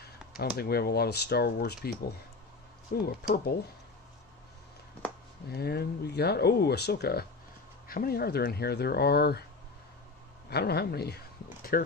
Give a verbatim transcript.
I don't think we have a lot of Star Wars people. Ooh, a purple. And we got, oh, Ahsoka. How many are there in here? There are, I don't know how many characters.